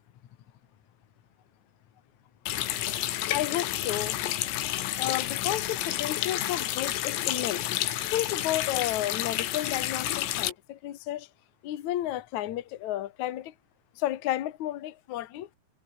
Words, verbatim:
I hope so, uh, because the potential for good is immense. Think about uh, medical diagnostics, scientific research, even uh, climate, uh, climatic, sorry, climate modeling. modeling.